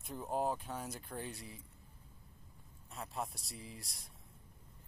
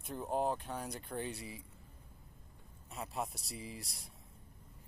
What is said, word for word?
through all kinds of crazy hypotheses.